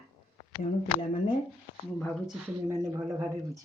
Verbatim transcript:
ତେଣୁ ପିଲାମାନେ ମୁଁ ଭାବୁଛି ତୁମେମାନେ ଭଲ ଭାବେ ବୁଝି